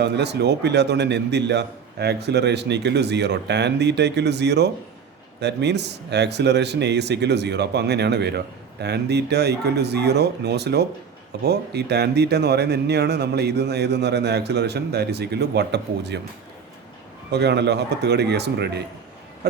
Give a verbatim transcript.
ആവുന്നില്ല. സ്ലോപ്പ് ഇല്ലാത്തതുകൊണ്ട് തന്നെ എന്തില്ല, acceleration equal to zero. Tan theta equal to zero, that means acceleration A is equal to zero. അപ്പോൾ അങ്ങനെയാണ് വരിക. Tan theta equal to zero, no slope. അപ്പോൾ ഈ ടാൻ തീറ്റ എന്ന് പറയുന്നത് തന്നെയാണ് നമ്മൾ ഇത് ഏതെന്ന് പറയുന്ന acceleration, that is equal to വട്ടപൂജ്യം. Okay ആണല്ലോ. അപ്പോൾ തേർഡ് കേസും റെഡിയായി.